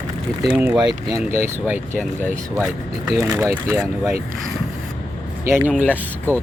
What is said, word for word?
Ito yung white yan guys, white yan guys, white. Ito yung white yan, white. Yan yung last coat.